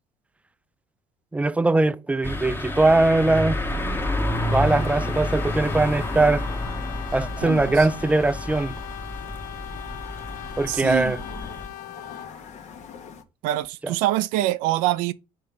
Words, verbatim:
En el fondo, de, de- de que todas las, todas las razas, todas esas cuestiones puedan estar, hacer una gran Juntos. celebración, porque Sí. eh, Pero tú ya, sabes que Oda di-